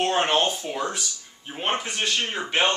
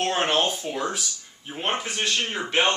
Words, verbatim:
on all fours. You want to position your belly